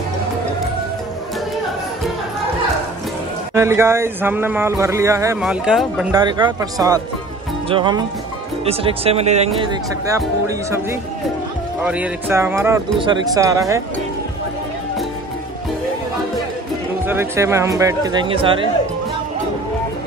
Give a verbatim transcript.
Guys हमने माल भर लिया है, माल का भंडारे का प्रसाद जो हम इस रिक्शे में ले जाएंगे। देख सकते हैं आप, पूरी सब्जी। और ये रिक्शा हमारा, और दूसरा रिक्शा आ रहा है। दूसरे रिक्शे में हम बैठ के जाएंगे सारे।